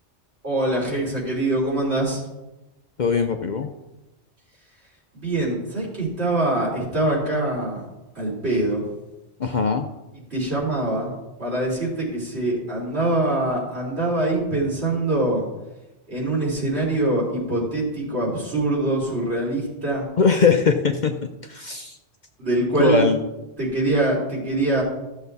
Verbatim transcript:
Hola Hexa, querido, ¿cómo andás? Todo bien, papi, vos. Bien, ¿sabes que estaba, estaba acá al pedo Ajá. y te llamaba para decirte que se andaba, andaba ahí pensando en un escenario hipotético, absurdo, surrealista, del cual ¿Cuál? te quería, te quería